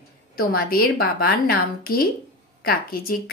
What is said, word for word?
তোমাদের বাবার নাম কি? কাকে জিজ্ঞাসা